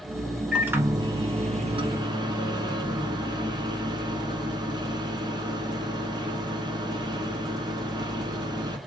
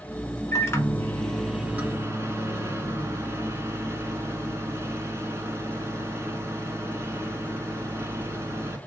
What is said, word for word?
(no speech)